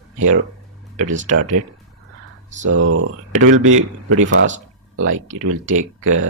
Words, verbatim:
here it is started. So it will be pretty fast, like it will take uh,